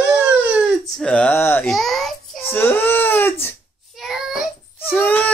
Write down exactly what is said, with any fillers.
Suj. Hai. Suj. Suj.